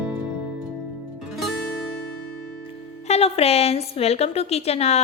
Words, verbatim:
Hello friends, welcome to Kitchen Hour.